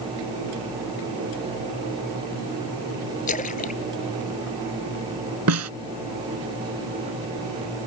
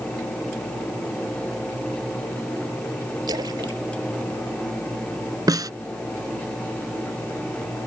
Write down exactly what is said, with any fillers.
(no speech)